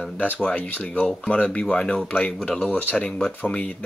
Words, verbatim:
that's where I usually go. Other people I know play with a lower setting, but for me